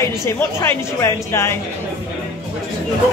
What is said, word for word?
What trainers are you wearing today?